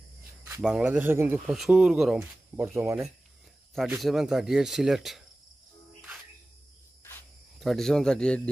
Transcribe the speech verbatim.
বাংলাদেশে কিন্তু প্রচুর গরম বর্তমানে। Thirty seven thirty eight Sylhet, thirty seven thirty eight